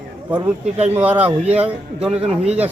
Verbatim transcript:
পরবর্তী টাইমে ওরা হয়ে দনজন হয়ে গেছে।